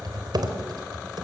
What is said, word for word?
(no speech)